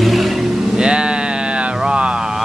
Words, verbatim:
Yeah, right.